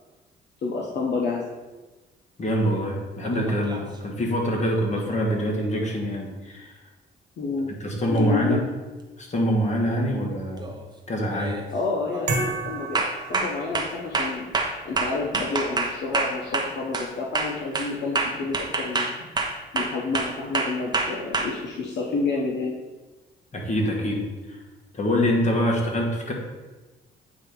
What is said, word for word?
تبقى اسطمبة جاهزة. جامد والله، بحب الكلام ده. كان في فترة كده كنت بتفرج على فيديوهات انجكشن يعني. مم. انت اسطمبة معينة اسطمبة معينة يعني ولا كذا حاجة؟ اه هي اكيد اسطمبة كده، اسطمبة معينة بحب عشان انت عارف برضه مشروع مشروع التخرج وبتاع، فاحنا مش عايزين نكلف الدنيا اكتر من من حجمها، فاحنا كنا ب- مش مش صارفين جامد يعني. أكيد أكيد. طب قول لي أنت بقى اشتغلت في كده